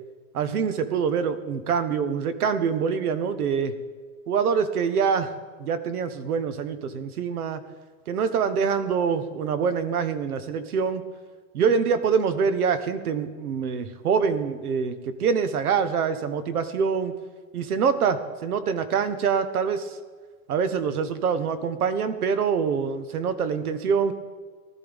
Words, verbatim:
al fin se pudo ver un cambio, un recambio en Bolivia, ¿no? De jugadores que ya, ya tenían sus buenos añitos encima, que no estaban dejando una buena imagen en la selección. Y hoy en día podemos ver ya gente eh, joven eh, que tiene esa garra, esa motivación, y se nota, se nota en la cancha. Tal vez a veces los resultados no acompañan, pero se nota la intención.